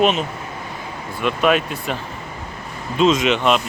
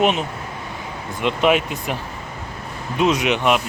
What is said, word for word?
телефону, звертайтеся. Дуже гарно.